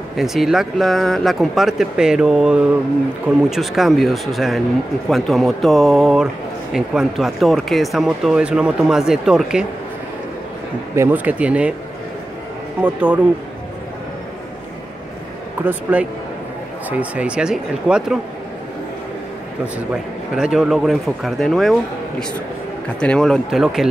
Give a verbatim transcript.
En sí la, la, la comparte, pero con muchos cambios, o sea, en, en cuanto a motor, en cuanto a torque. Esta moto es una moto más de torque. Vemos que tiene motor, un crossplay, se, se dice así, el cuatro. Entonces bueno, ahora yo logro enfocar de nuevo, listo. Acá tenemos lo, entonces lo que es